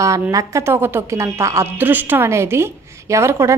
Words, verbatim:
నక్క తోక తొక్కినంత అదృష్టం అనేది ఎవరు కూడా